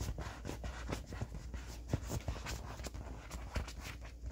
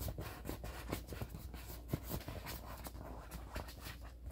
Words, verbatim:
(no speech)